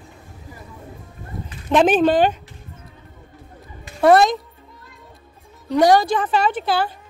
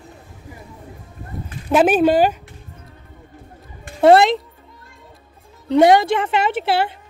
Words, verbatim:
Da minha irmã. Oi? Não, de Rafael de cá.